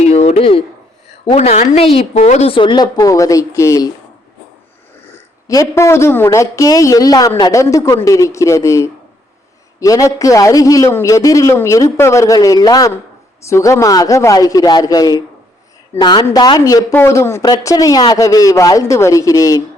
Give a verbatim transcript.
யோடு உன் அன்னை இப்போது சொல்ல போவதை கேள். எப்போதும் உனக்கே எல்லாம் நடந்து கொண்டிருக்கிறது. எனக்கு அருகிலும் எதிரிலும் இருப்பவர்கள் எல்லாம் சுகமாக வாழ்கிறார்கள். நான் தான் எப்போதும் பிரச்சனையாகவே வாழ்ந்து வருகிறேன்.